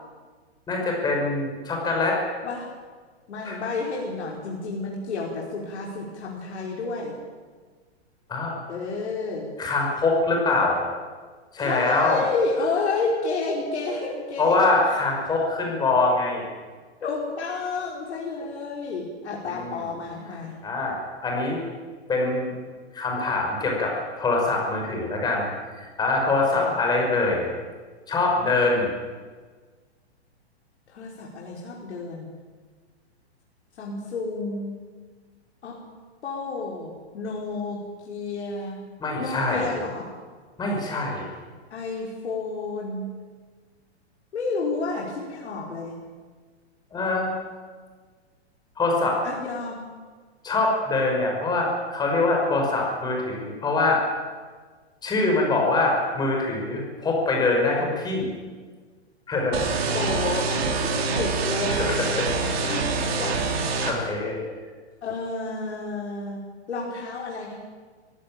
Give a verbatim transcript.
น่าจะเป็นช็อกโกแลตไม่ใบให้อีกหน่อยจริงๆมันเกี่ยวกับสุภาษิตคำไทยด้วยอ้าวเออคางคกหรือเปล่าใช่แล้วเอ้ยเก่งเก่งเพราะว่าคางคกขึ้นบอไงถูกต้องใช่เลยอ่ะตามปอมาค่ะอ่าอันนี้เป็นคำถามเกี่ยวกับโทรศัพท์มือถือแล้วกันอ่าโทรศัพท์อะไรเอ่ยชอบเดินโทรศัพท์อะไรชอบเดินซัมซุง Oppo โนเกียไม่ใช่ไม่ใช่ iPhone ไม่รู้ว่าคิดไม่ออกเลยเออโทรศัพท์ชอบเดินเนี่ยเพราะว่าเขาเรียกว่าโทรศัพท์มือถือเพราะว่าชื่อมันบอกว่ามือถือพกไปเดินได้ทุกที่โอเคเออรองเท้าอะไร